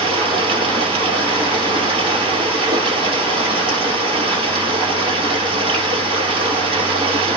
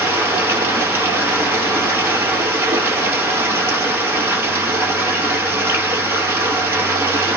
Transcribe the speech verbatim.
(no speech)